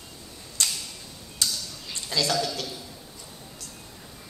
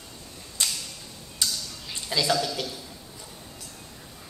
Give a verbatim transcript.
Cái này sợ tịch tịch.